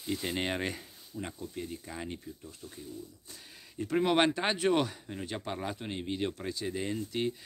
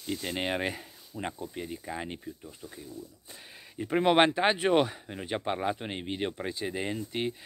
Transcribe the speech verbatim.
di tenere una coppia di cani piuttosto che uno. Il primo vantaggio, ve ne ho già parlato nei video precedenti,